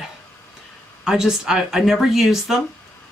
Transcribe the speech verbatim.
I just, I, I never use them.